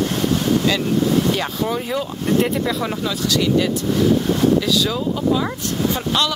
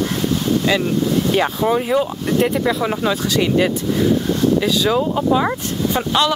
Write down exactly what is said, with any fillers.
En ja, gewoon heel, dit heb je gewoon nog nooit gezien. Dit is zo apart. Van alle